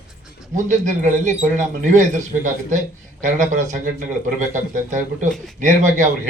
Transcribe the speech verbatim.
ಮುಂದಿನ ದಿನಗಳಲ್ಲಿ ಪರಿಣಾಮ ನೀವೇ ಎದುರಿಸಬೇಕಾಗುತ್ತೆ, ಕನ್ನಡ ಪರ ಸಂಘಟನೆಗಳು ಬರಬೇಕಾಗುತ್ತೆ ಅಂತ ಹೇಳ್ಬಿಟ್ಟು ನೇರವಾಗಿ ಅವ್ರು